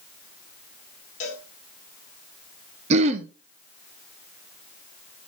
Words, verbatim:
(no speech)